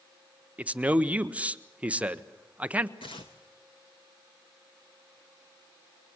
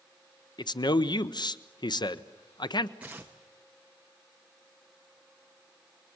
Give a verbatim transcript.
"It's no use," he said. "I can't